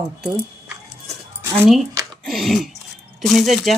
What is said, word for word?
होतं आणि तुम्ही जर